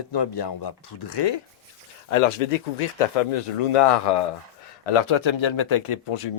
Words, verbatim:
Maintenant, eh bien, on va poudrer. Alors, je vais découvrir ta fameuse Lunar. Alors, toi, tu aimes bien le mettre avec l'éponge humide.